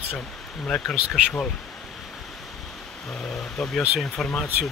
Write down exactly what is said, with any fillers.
Mlekarska škola. Dobio sam informaciju